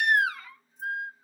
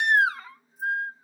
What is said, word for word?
(no speech)